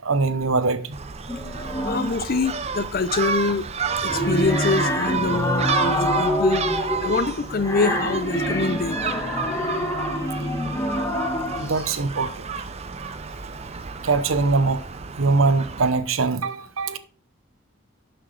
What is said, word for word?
I mean, you are right. Uh, mostly the cultural experiences and the warmth of the people. I wanted to convey how welcoming they were. That's important. Capturing the mo- human connection